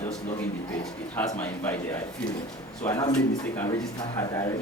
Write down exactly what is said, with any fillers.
Just log in the page. It has my invite there. I fill it. So I now made a mistake and register her directly.